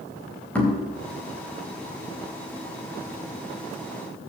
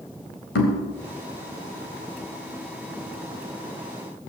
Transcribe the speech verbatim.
(no speech)